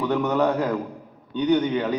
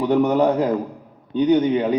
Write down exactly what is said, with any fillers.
முதல் முதலாக நிதியுதவி அளி